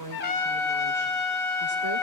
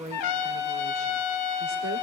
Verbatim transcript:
great collaboration. We spoke